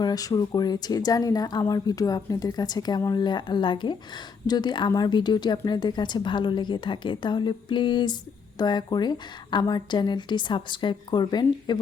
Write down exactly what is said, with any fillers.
করা শুরু করেছি। জানি না আমার ভিডিও আপনাদের কাছে কেমন লাগে। যদি আমার ভিডিওটি আপনাদের কাছে ভালো লেগে থাকে তাহলে প্লিজ দয়া করে আমার চ্যানেলটি সাবস্ক্রাইব করবেন এবং